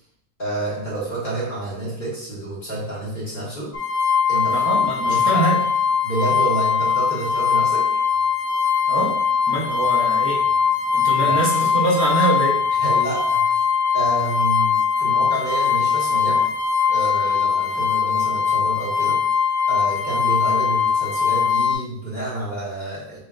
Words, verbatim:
آه، انت لو اتفرجت عليهم على نتفليكس، الويب سايت بتاع نتفليكس نفسه، انت انا اه ما ما شفتها هناك. بجد والله انت اخترت الاختيار بنفسك. اه امال هو ايه؟ انتوا النا- الناس بتاخد نظرة عنها ولا ايه؟ لا. آم، في المواقع اللي هي اللي مش رسمية، آه، لما الفيلم ده مثلا اتسرب او كده، آه، كان بيتعرض التسلسلات دي بناء على